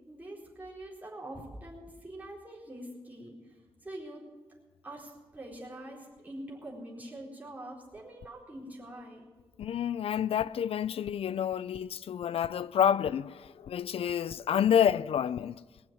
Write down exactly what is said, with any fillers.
These careers are often seen as a risky, so youth are pressurized into conventional jobs they may not enjoy. Mm, and that eventually, you know, leads to another problem, which is underemployment.